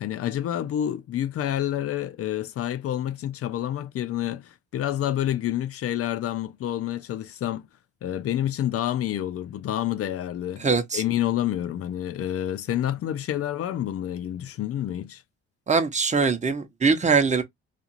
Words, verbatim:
Hani acaba bu büyük hayallere e, sahip olmak için çabalamak yerine biraz daha böyle günlük şeylerden mutlu olmaya çalışsam e, benim için daha mı iyi olur? Bu daha mı değerli? Evet. Emin olamıyorum. Hani e, senin aklında bir şeyler var mı bununla ilgili? Düşündün mü hiç? Abi şöyle diyeyim. Büyük hayalleri